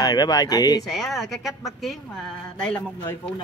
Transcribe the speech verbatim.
Bye bye chị. Chia sẻ cái cách bắt kiến mà đây là một người phụ nữ